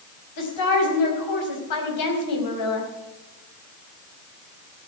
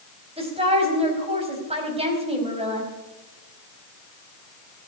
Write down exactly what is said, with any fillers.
The stars in their courses fight against me, Marilla.